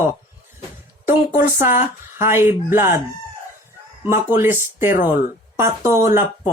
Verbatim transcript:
Oh, tungkol sa high blood, makolesterol, patulap po.